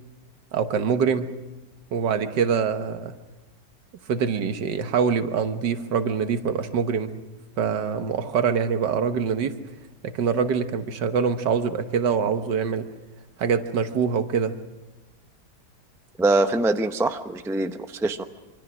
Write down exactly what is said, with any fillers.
او كان مجرم، وبعد كده فضل يش- يحاول يبقى نضيف، راجل نضيف، مبقاش مجرم. فمؤخرا يعني بقى راجل نضيف، لكن الراجل اللي كان بيشغله مش عاوزه يبقى كده، وعاوزه يعمل حاجات مشبوهة وكده. ده فيلم قديم صح؟ مش جديد، ما افتكرش.